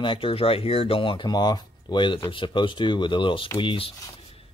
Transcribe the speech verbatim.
connectors right here don't want to come off the way that they're supposed to with a little squeeze.